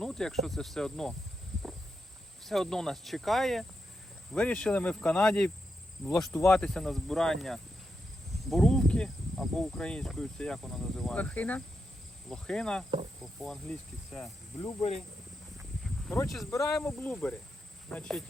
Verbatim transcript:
Якщо це все одно, все одно нас чекає, вирішили ми в Канаді влаштуватися на збирання борувки, або українською це як вона називається? Лохина. Лохина, по-англійськи це блюбері. Коротше, збираємо блюбері. Значить,